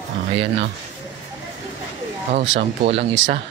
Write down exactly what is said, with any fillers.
Oh, ayan oh. Oh, sampu lang isa.